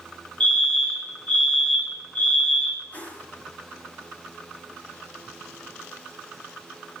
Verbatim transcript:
(no speech)